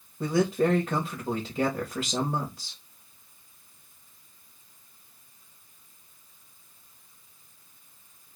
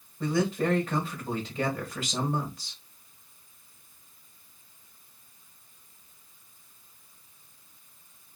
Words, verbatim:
We lived very comfortably together for some months.